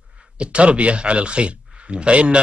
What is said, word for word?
التربية على الخير. فإن